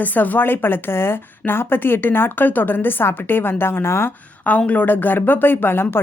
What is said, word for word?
செவ்வாழை பழத்தை நாற்பத்தி எட்டு நாட்கள் தொடர்ந்து சாப்பிட்டுட்டே வந்தாங்கன்னா அவங்களோட கர்ப்பப்பை பலம்